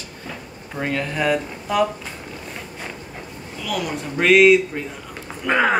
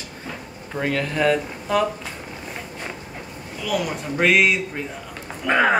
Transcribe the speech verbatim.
Bring your head up. One more time. Breathe. Breathe out.